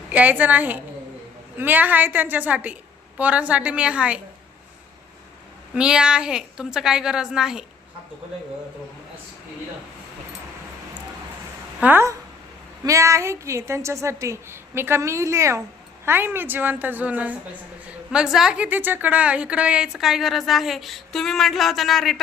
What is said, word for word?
यायचं नाही. मी आहे त्यांच्यासाठी, पोरांसाठी मी आहे. मी आहे, तुमचं काही गरज नाही. हा मी आहे की त्यांच्यासाठी. मी कमी लिव हाय, मी जिवंत अजून. मग जा की तिच्याकडं, इकडं यायचं काय गरज आहे. तुम्ही म्हटलं होतं ना रिटर्न